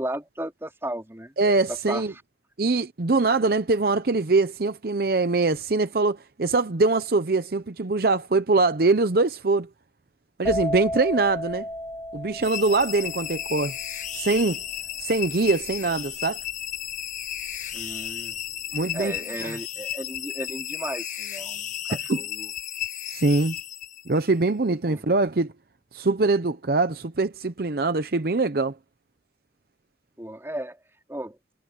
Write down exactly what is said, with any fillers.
lado tá, tá salvo, né? É, tá sem. Fácil. E do nada, eu lembro que teve uma hora que ele veio assim, eu fiquei meio, meio assim, né? Ele falou, ele só deu uma assovio assim, o Pitbull já foi pro lado dele e os dois foram. Mas assim, bem treinado, né? O bicho anda do lado dele enquanto ele corre. Sem, sem guia, sem nada, saca? Hum, Muito bem. É, é, é, é, lindo, é lindo demais, assim, é um cachorro. Sim. Eu achei bem bonito também. Falei, olha que super educado, super disciplinado, achei bem legal. Pô, é. Ó,